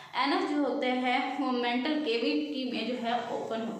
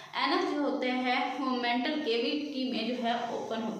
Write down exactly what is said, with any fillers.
Anus जो होते हैं वो मेंटल कैविटी में जो है ओपन होते हैं।